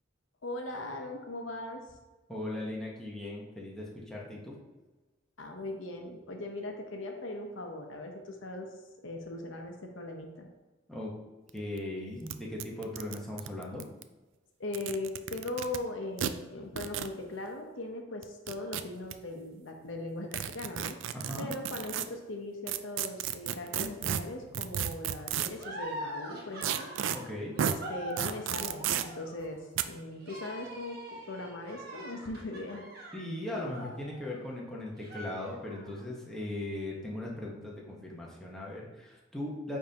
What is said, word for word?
Hola, Aaron, ¿cómo vas? Hola Elena, aquí bien, feliz de escucharte. ¿Y tú? Ah, muy bien. Oye, mira, te quería pedir un favor, a ver si tú sabes eh, solucionarme este problemita. Ok, ¿de qué tipo de problema estamos hablando? Eh, tengo, eh, bueno, mi teclado tiene pues todos los signos del, la- del lenguaje castellano, ¿no? Pero Ajá. cuando intento escribir ciertos eh, caracteres especiales, como las S de la U, por ejemplo, Ok. este, no me salen. Entonces, mm, ¿tú sabes cómo programar esto? No tengo idea. Sí, a lo mejor tiene que ver con el, con el teclado, pero entonces eh, tengo unas preguntas de confirmación. A ver, ¿tú la